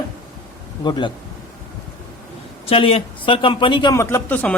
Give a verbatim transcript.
Good luck. चलिए sir, company का मतलब तो समझ